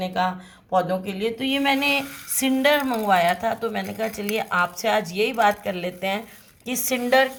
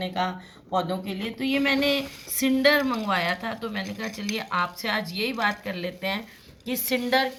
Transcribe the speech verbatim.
का पौधों के लिए। तो ये मैंने सिंडर मंगवाया था, तो मैंने कहा चलिए आपसे आज यही बात कर लेते हैं कि सिंडर